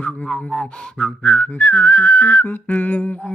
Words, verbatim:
(no speech)